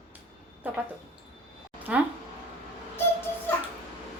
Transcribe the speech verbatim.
Apa tuh? Hah?